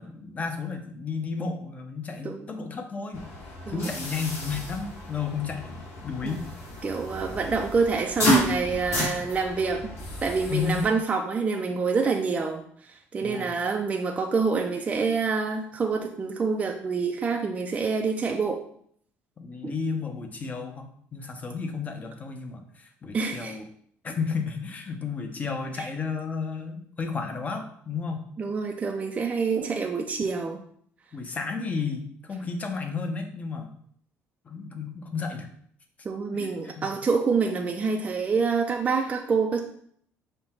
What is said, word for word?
đa số là đi đi bộ, chạy Tự... tốc độ thấp thôi, chứ chạy nhanh mệt lắm, lâu không chạy đuối. Kiểu uh, vận động cơ thể sau một ngày uh, làm việc, tại vì mình làm văn phòng ấy nên mình ngồi rất là nhiều, thế nên là mình mà có cơ hội mình sẽ uh, không có không có việc gì khác thì mình sẽ đi chạy bộ. Mình đi vào buổi chiều hoặc nhưng sáng sớm thì không dậy được thôi, nhưng mà buổi chiều buổi chiều chạy hơi khỏe đó đúng không? Đúng rồi, thường mình sẽ hay chạy ở buổi chiều. Buổi sáng thì không khí trong lành hơn đấy, nhưng mà không, không dậy được. Đúng rồi, mình ở chỗ khu mình là mình hay thấy các bác các cô các